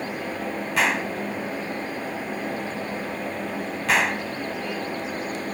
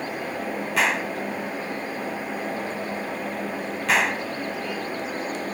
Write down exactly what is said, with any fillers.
(no speech)